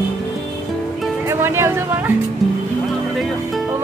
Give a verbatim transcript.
Em muốn đeo giúp không?